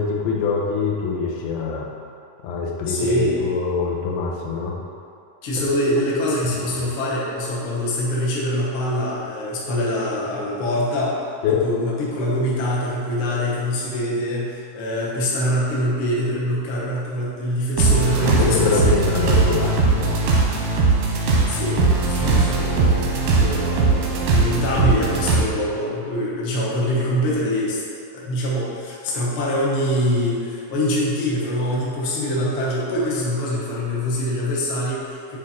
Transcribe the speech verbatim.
in quei giochi tu riesci a, a esprimere il Sì. tuo, il tuo massimo, no? Ci sono de delle cose che si possono fare, non so, quando stai per ricevere una palla, ehm, spalle alla alla porta, Sì? tipo una piccola gomitata che puoi dare che non si vede, ehm, pestare un attimo il piede per bloccare un attimo il il difensore perché non Questa è la stesse verità, la verità. sì, inevitabile questo, uhm, diciamo per le complete devi s diciamo strappare ogni ogni centimetro, no, ogni possibile vantaggio. Poi queste son cose che fanno innervosire gli avversari